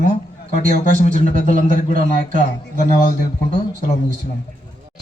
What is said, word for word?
కాబట్టి అవకాశం ఇచ్చిన పెద్దలందరికీ కూడా నా యొక్క ధన్యవాదాలు తెలుపుకుంటూ సెలవు ముగిస్తున్నాను.